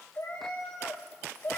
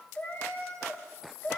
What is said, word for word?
(no speech)